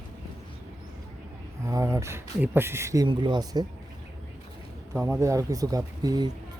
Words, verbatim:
আর এই পাশে শিমগুলো আছে। তো আমাদের আরও কিছু গাপ্পি